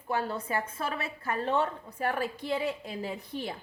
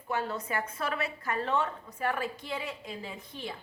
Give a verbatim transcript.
cuando se absorbe calor, o sea, requiere energía.